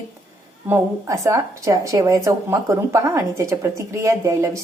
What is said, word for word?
मऊ असा शेवयाचा उपमा करून पहा आणि त्याच्या प्रतिक्रिया द्यायला विसरू